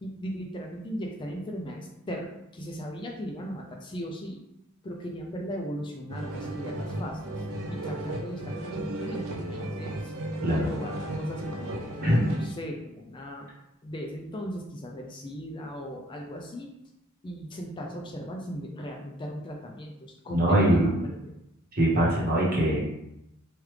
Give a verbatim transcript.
y, y literalmente inyectar enfermedades ter- que se sabía que le iban a matar sí o sí, pero querían verla evolucionar, que sería más fácil, y tampoco están Claro. cosas, no sé, una, de ese entonces quizás el SIDA o algo así, y sentarse a observar sin realmente dar un tratamiento, es No, completamente y diferente. sí, parce, no, y que